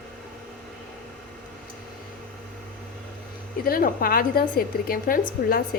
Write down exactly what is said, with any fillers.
இதில் நான் பாதி தான் சேர்த்துருக்கேன் ஃப்ரெண்ட்ஸ், ஃபுல்லாக சே